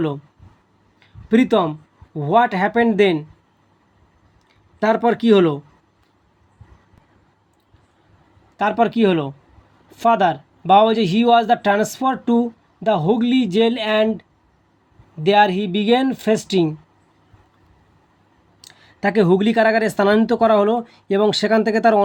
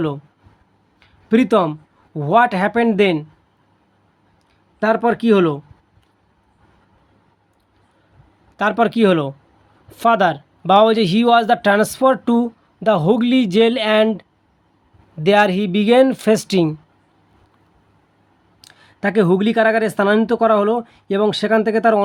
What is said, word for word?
হলো। Pritam, what happen দেন, তারপর কি হলো? তারপর কি হলো? ফাদার, বাবা বলছে হি was the transfer to the Hooghly jail and there he began ফেস্টিং। তাকে হুগলি কারাগারে স্থানান্তরিত করা হলো এবং সেখান থেকে তার